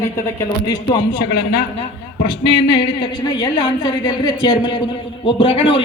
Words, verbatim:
ಗಣಿತದ ಕೆಲವೊಂದಿಷ್ಟು ಅಂಶಗಳನ್ನ ಪ್ರಶ್ನೆಯನ್ನ ಹೇಳಿದ ತಕ್ಷಣ ಎಲ್ಲಿ ಆನ್ಸರ್ ಇದೆ ಅಂದ್ರೆ ಚೇರ್ ಮೇಲೆ ಒಬ್ಬರಾಗ ನಾವು